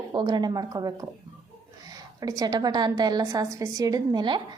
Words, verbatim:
ಒಗ್ಗರಣೆ ಮಾಡ್ಕೋಬೇಕು. ನೋಡಿ ಚಟಪಟ ಅಂತ ಎಲ್ಲ ಸಾಸಿವೆ ಸಿಡಿದ ಮೇಲೆ